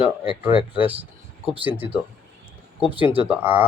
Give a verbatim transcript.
actor actress খুব চিন্তিত খুব চিন্তিত আর